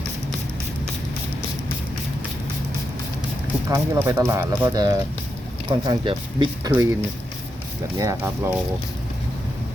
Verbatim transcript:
ทุกครั้งที่เราไปตลาดแล้วก็จะค่อนข้างจะบิ๊กคลีนแบบนี้ครับเรา